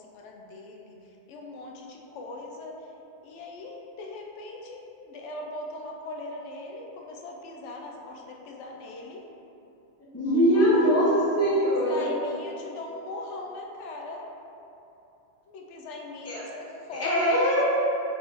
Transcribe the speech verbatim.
senhora dele e um monte de coisa. E aí, de repente, ela botou uma coleira nele, começou a pisar nas costas dele, pisar nele. Minha Nossa Pisar em Senhora! mim, eu te dou um murrão na cara. Me pisar em mim, você é É, forte.